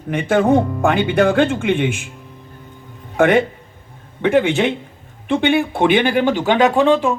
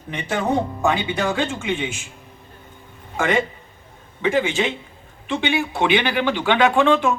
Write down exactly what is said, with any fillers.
નહીતર હું પાણી પીધા વગર જ ઉકલી જઈશ. અરે બેટા વિજય, તું પેલી ખોડિયાનગરમાં દુકાન રાખવાનો હતો,